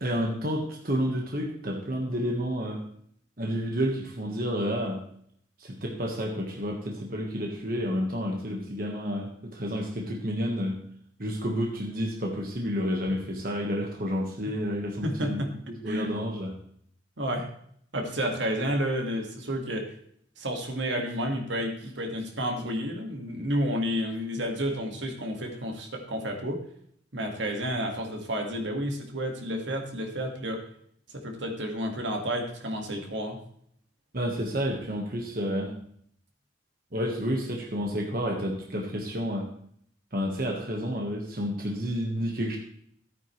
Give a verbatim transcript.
Et en même temps, tout au long du truc, tu as plein d'éléments euh, individuels qui te font dire, euh, ah, c'est peut-être pas ça, quoi, tu vois, peut-être c'est pas lui qui l'a tué, et en même temps, euh, tu sais, le petit gamin euh, de treize ans qui serait toute mignonne, euh, jusqu'au bout, tu te dis, c'est pas possible, il aurait jamais fait ça, il a l'air trop gentil, euh, il a son petit sourire d'ange. Ouais. Ah, puis tu sais, à treize ans, là, le- c'est sûr que son souvenir à lui-même, il peut être, il peut être un petit peu embrouillé, là. Nous, on est, on est des adultes, on sait ce qu'on fait et qu'on fait, qu'on fait pas. Mais à treize ans, à force de te faire dire, ben oui, c'est toi, tu l'as fait, tu l'as fait, puis là, ça peut peut-être te jouer un peu dans la tête, puis tu commences à y croire. Ben, c'est ça, et puis en plus, euh, ouais, c'est- oui, ça, tu commences à y croire, et t'as toute la pression. euh, Enfin, tu sais, à treize ans, euh, si on te dit, dit quelque chose,